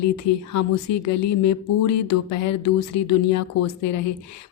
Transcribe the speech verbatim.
ली थी। हम उसी गली में पूरी दोपहर दूसरी दुनिया खोजते रहे।